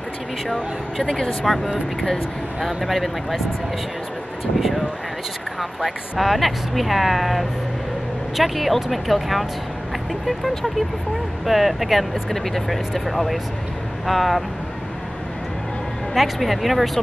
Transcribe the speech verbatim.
the T V show, which I think is a smart move because um, there might have been like licensing issues with the T V show and it's just complex. Uh, next we have Chucky Ultimate Kill Count. I think they've done Chucky before, but again, it's going to be different. It's different always. Um, next we have Universal